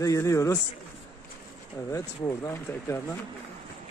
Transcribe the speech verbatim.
Geliyoruz. Evet, buradan tekrardan